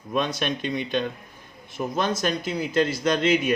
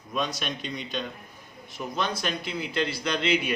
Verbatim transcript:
one centimeter. So one centimeter is the radius.